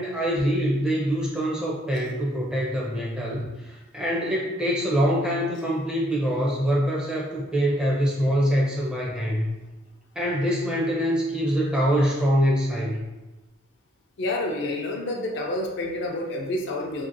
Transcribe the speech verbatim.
I read they use tons of tech to protect the metal, and it takes a long time to complete because workers have to paint every small section by hand. And this maintenance keeps the tower strong inside. Yeah, Ravi, I learned that the towers painted about every seven years.